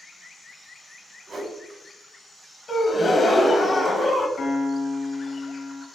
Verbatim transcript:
(no speech)